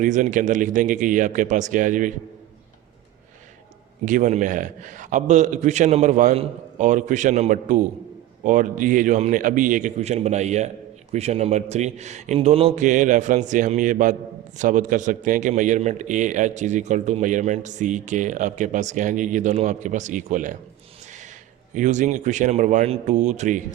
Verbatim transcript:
Reason के अंदर लिख देंगे कि ये आपके पास क्या है जी, गिवन में है। अब क्वेश्चन नंबर वन और क्वेश्चन नंबर टू और ये जो हमने अभी एक क्वेश्चन बनाई है क्वेश्चन नंबर थ्री, इन दोनों के रेफरेंस से हम ये बात साबित कर सकते हैं कि measurement A H is equal to measurement सी के आपके पास क्या है जी, ये दोनों आपके पास इक्वल हैं using question number one two three.